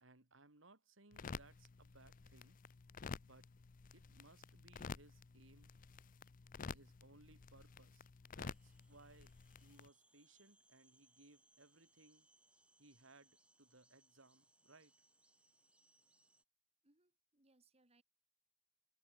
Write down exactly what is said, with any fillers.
And I'm not saying that's a bad thing, but it must be his aim, his only purpose. That's why he was patient and he gave everything he had to the exam, right? Mm-hmm. Yes, you're right.